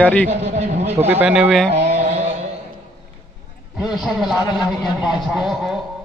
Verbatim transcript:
प्यारी टोपी पहने हुए हैं।